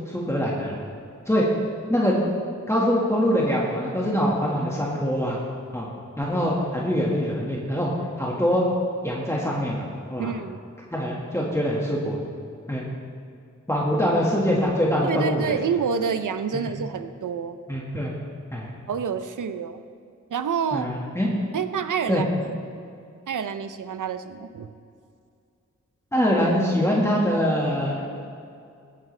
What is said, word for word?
苏格兰的人，所以那个高速公路的两旁都是那种缓缓的山坡啊，哦，然后很绿很绿很绿，然后好多羊在上面嘛，哇，看了就觉得很舒服，哎，仿佛到了世界上最大的动物园。对对对，英国的羊真的是很多。嗯，对，哎，好有趣哦。然后，哎哎，那爱尔兰，爱尔兰你喜欢它的什么？爱尔兰喜欢它的